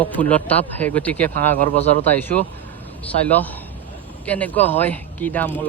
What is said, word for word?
ফুলৰ টাব সেই গতিকে ভাঙাঘৰ বজাৰত আহিছোঁ চাই ল কেনেকুৱা হয় কি দাম হ'ল